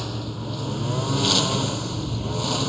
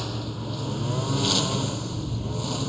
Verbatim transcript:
(no speech)